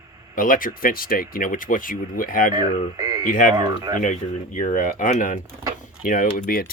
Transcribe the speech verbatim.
electric fence stake, you know, which what you would have your, you'd have your, you know, your, your uh, undone, you know, it would be a